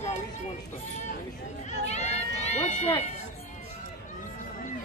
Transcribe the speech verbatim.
At least one strike. One strike.